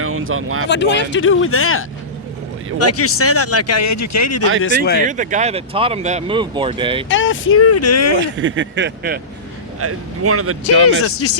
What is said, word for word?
on lap What do one. I have to do with that? Like you said that like I educated him I this way. I think you're the guy that taught him that move, Bourdais. F you, dude. One of the Jesus, dumbest... You see